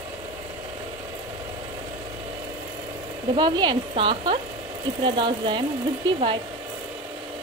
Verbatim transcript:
Добавляем сахар и продолжаем взбивать.